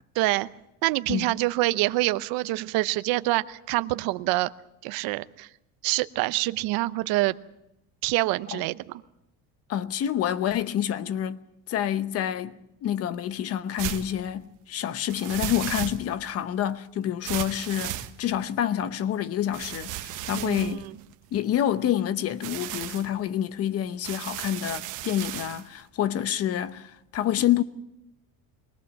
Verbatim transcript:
对，那你平常嗯。就会也会有说，就是分时间段看不同的，就是视短视频啊或者贴文之类的吗？呃，其实我我也挺喜欢，就是在在那个媒体上看这些小视频的，但是我看的是比较长的，就比如说是至少是半个小时或者一个小时，它会嗯也也有电影的解读，比如说他会给你推荐一些好看的电影啊，或者是他会深度。